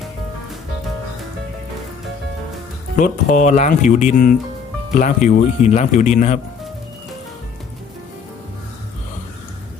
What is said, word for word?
รถพอล้างผิวดินล้างผิวหินล้างผิวดินนะครับ